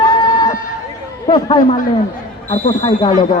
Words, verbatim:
কোথায় মারলেন আর কোথায় গেল বল।